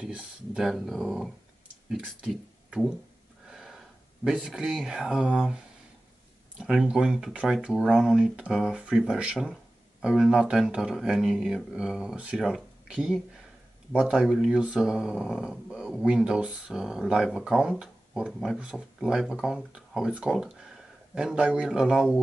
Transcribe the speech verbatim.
this Dell uh, X T two. Basically, uh, I'm going to try to run on it a free version. I will not enter any uh, serial key, but I will use a Windows uh, Live account or Microsoft Live account, how it's called, and I will allow